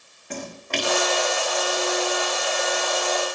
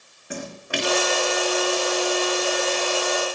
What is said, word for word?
(no speech)